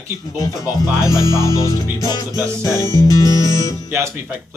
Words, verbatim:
I keep them both at about five. I found those to be both the best setting. He asked me if I could play